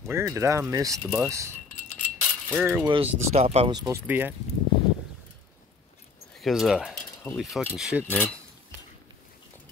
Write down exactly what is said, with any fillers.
Where did I miss the bus? Where was the stop I was supposed to be at? Because, uh, holy fucking shit, man.